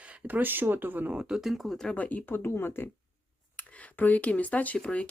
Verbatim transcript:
Про що то воно? Тут інколи треба і подумати, про які міста чи про які